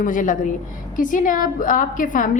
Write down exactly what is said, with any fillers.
मुझे लग रही है। किसी ने आप आपके फैमिली